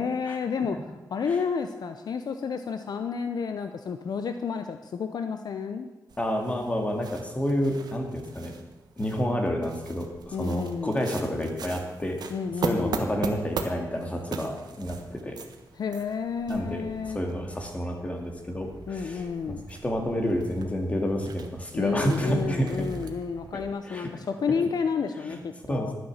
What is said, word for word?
えー、でもあれじゃないですか、新卒でそれさんねんでなんかそのプロジェクトマネージャーってすごくありません？あまあまあまあなんかそういうなんていうんですかね、日本あるあるなんですけど、その子会社とかがいっぱいあって、うんうん、そういうのを束ねなきゃいけないみたいな立場になってて、へなんでそういうのをさせてもらってたんですけど、うんうん、ひとまとめるより全然データ分析が好きだなって思って、うんうんうん、分かります。なんか職人系なんでしょうねきっと。